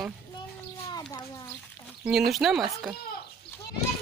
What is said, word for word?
Мне не надо маска. Не нужна маска?